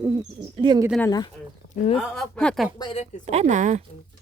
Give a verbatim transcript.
เลี้ยงอยู่ตรงนั้นนะเออหักไก่แอ่น่ะ